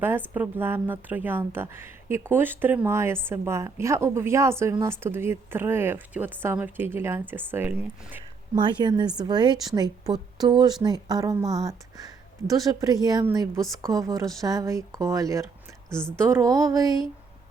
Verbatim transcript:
безпроблемна троянда, і кущ тримає себе. Я обв'язую, в нас тут дві-три, от саме в тій ділянці сильні. Має незвичний, потужний аромат, дуже приємний бусково-рожевий колір, здоровий